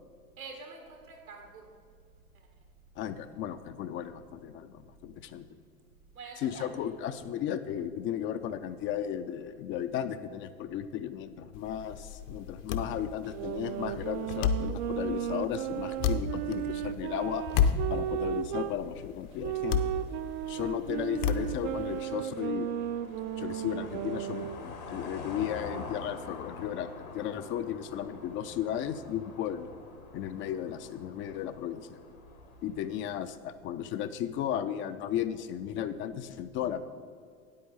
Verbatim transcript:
Eh, yo me encuentro en Cancún. Ah, en Cancún. Bueno, Cancún igual es bastante, bastante gente. Bueno, sí, yo asumiría que, que tiene que ver con la cantidad de, de, de habitantes que tenés, porque viste que mientras más, mientras más habitantes tenés, más grandes son las plantas potabilizadoras y más químicos tienen que usar en el agua para potabilizar para mayor cantidad de gente. Yo noté la diferencia, porque bueno, yo soy, yo que sigo en Argentina, yo vivía en Tierra del Fuego, en Río Grande. Tierra del Fuego tiene solamente dos ciudades y un pueblo en el medio de la, en el medio de la provincia. Y tenías, cuando yo era chico, había, no había ni cien mil habitantes en toda la provincia.